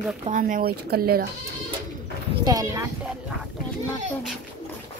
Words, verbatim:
जो काम है वही कर ले रहा। टहलना टहलना टहलना टहलना